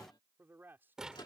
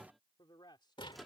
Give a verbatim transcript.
for the rest.